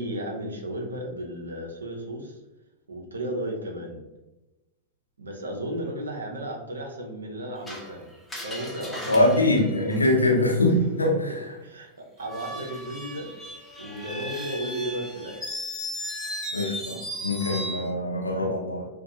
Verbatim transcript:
اعمل شاورما بالصويا صوص وبطريقه دايت كمان. بس اظن الراجل ده هيعملها بطريقه احسن من اللي انا عاملها. فاهم انت؟ اه اكيد يعني كده كده. هبعت لك الفيديو ده وجربه كده وقول لي ايه رايك في الاخر. قشطة، ممكن آه، اجربها والله.